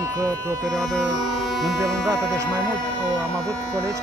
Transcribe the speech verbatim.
Că pe o perioadă îndelungată, deci mai mult, am avut colegi